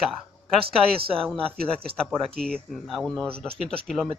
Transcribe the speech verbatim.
Karska. Karska es una ciudad que está por aquí a unos doscientos kilómetros